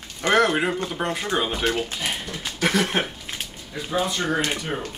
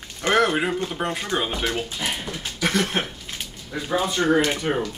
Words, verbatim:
Oh yeah, we didn't put the brown sugar on the table. There's brown sugar in it too.